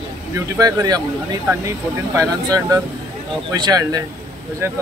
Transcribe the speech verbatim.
beautify करया म्हणून आनी तांणी फोर्टीन फायनान्सा अंडर पैसे हाडले तशेंच